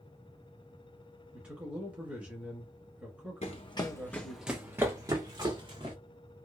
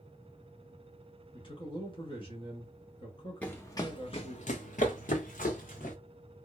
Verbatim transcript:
We took a little provision in a cooker.